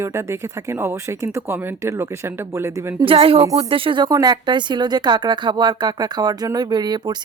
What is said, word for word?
ভিডিওটা দেখে থাকেন অবশ্যই কিন্তু কমেন্টের লোকেশনটা বলে দিবেন। যাই হোক, উদ্দেশ্য যখন একটাই ছিল যে কাঁকড়া খাবো, আর কাঁকড়া খাওয়ার জন্যই বেরিয়ে পড়ছি।